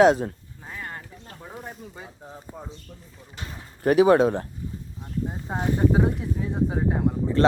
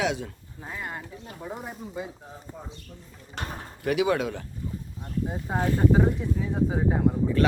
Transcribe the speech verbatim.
अजून कधी पडवला? आता साडे सतरा टायमाला